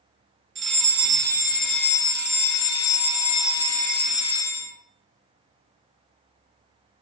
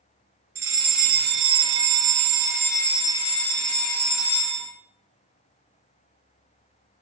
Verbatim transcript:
(no speech)